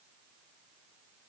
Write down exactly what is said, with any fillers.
(no speech)